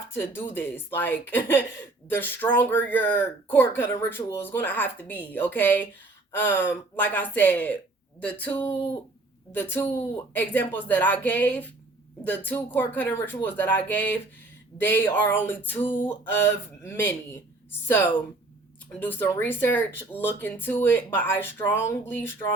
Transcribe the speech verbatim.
to do this. Like, the stronger your cord cutting ritual is going to have to be, okay? Um, like I said, the two, the two examples that I gave, the two cord cutting rituals that I gave, they are only two of many. So, do some research, look into it, but I strongly, strongly